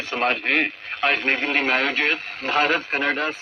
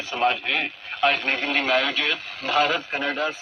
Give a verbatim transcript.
समाज ही आज नई दिल्ली में आयोजित भारत कनाडा